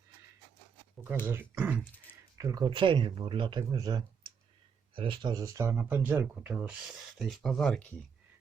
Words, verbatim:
Pokazać tylko część, bo dlatego, że reszta została na pędzelku, to z tej spawarki.